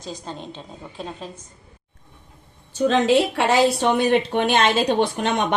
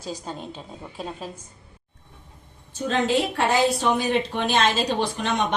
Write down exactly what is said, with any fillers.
చేస్తాను ఏంటనేది. ఓకేనా ఫ్రెండ్స్? చూడండి, కడాయి స్టవ్ మీద పెట్టుకొని ఆయిల్ అయితే పోసుకున్నాం. మా